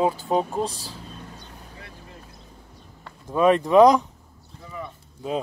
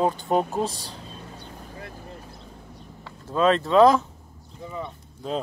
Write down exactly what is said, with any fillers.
Ford Focus. два и два? Да.